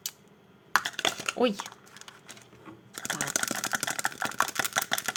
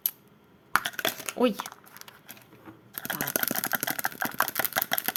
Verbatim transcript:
Ой. Так.